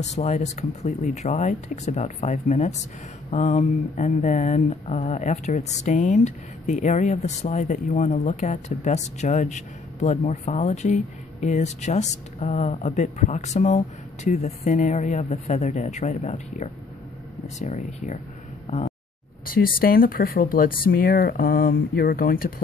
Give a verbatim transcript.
The slide is completely dry. It takes about five minutes. Um, and then uh, after it's stained, the area of the slide that you want to look at to best judge blood morphology is just uh, a bit proximal to the thin area of the feathered edge, right about here, this area here. Uh, to stain the peripheral blood smear, um, you're going to place